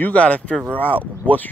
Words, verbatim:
You got to figure out what's